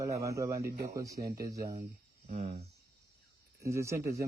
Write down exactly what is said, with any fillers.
Wala abantu abandiddeko ssente zange. Mm. Nze ssente